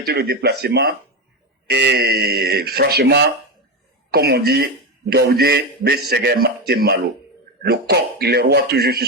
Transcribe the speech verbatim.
le déplacement et franchement, comme on dit, Daoudé, Bessegem, Temalo. Le coq, les rois toujours